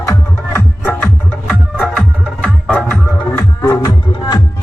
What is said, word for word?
আমরা উত্তর